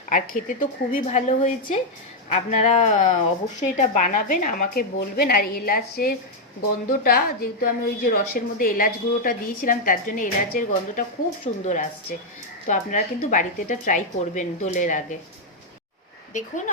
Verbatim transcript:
আর খেতে তো খুবই ভালো হয়েছে। আপনারা অবশ্যই এটা বানাবেন, আমাকে বলবেন। আর এলাচের গন্ধটা, যেহেতু আমি ওই যে রসের মধ্যে এলাচ গুঁড়োটা দিয়েছিলাম, তার জন্য এলাচের গন্ধটা খুব সুন্দর আসছে। তো আপনারা কিন্তু বাড়িতে এটা ট্রাই করবেন দোলের আগে। দেখুন